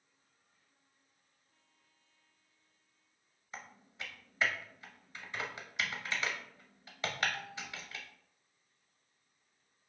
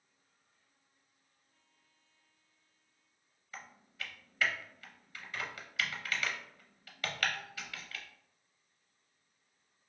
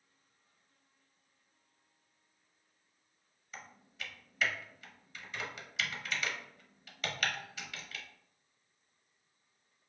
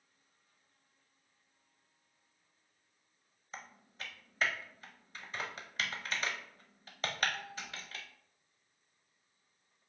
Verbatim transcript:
(no speech)